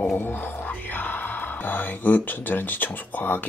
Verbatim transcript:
오우야. 야, 이거 전자레인지 청소 과학이야.